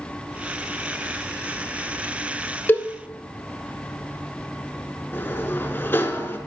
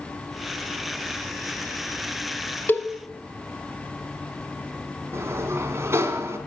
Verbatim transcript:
(no speech)